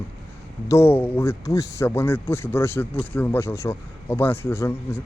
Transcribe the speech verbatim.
до у відпустці або не відпустки. До речі, відпустки ви бачили, що албанські